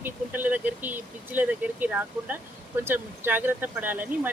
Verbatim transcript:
ఈ కుంటల దగ్గరికి ఈ బ్రిడ్జిల దగ్గరికి రాకుండా కొంచెం జాగ్రత్త పడాలని